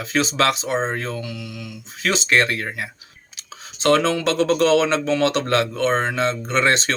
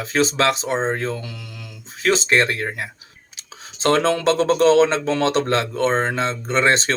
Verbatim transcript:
fuse box or yung fuse carrier niya. So nung bago-bago ako nagmo-motovlog or nagre-rescue